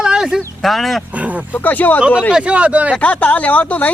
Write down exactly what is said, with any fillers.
તો કશો વાંધો નહીં કશો વાંધો નહીં ખાતા લેવા તો નહીં